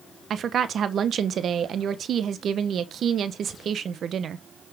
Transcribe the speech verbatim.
I forgot to have luncheon today, and your tea has given me a keen anticipation for dinner.